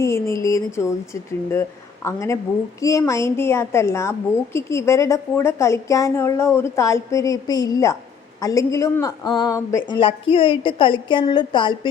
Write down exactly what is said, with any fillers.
ചെയ്യുന്നില്ലേ എന്ന് ചോദിച്ചിട്ടുണ്ട്. അങ്ങനെ ബൂക്കിയെ മൈൻഡ് ചെയ്യാത്തല്ല, ബൂക്കിക്ക് ഇവരുടെ കൂടെ കളിക്കാനുള്ള ഒരു താല്പര്യം ഇപ്പം ഇല്ല. അല്ലെങ്കിലും ലക്കിയുമായിട്ട് കളിക്കാനുള്ള താല്പര്യം